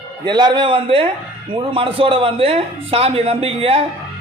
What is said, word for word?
எல்லாருமே வந்து முழு மனசோட வந்து சாமியை நம்பிக்கங்க.